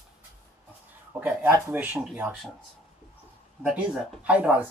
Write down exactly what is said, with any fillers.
Okay, activation reactions, that is hydrolysis.